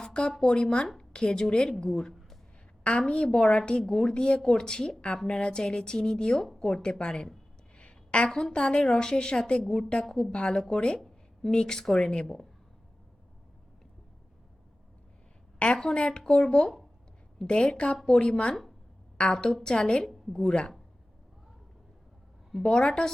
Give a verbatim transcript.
Cup পরিমাণ খেজুরের গুড়। আমি এই বড়াটি গুড় দিয়ে করছি, আপনারা চাইলে চিনি দিয়েও করতে পারেন। এখন তালের রসের সাথে গুড়টা খুব ভালো করে মিক্স করে নেব। এখন অ্যাড করব দেড় কাপ পরিমাণ আতপ চালের গুঁড়া। বড়াটা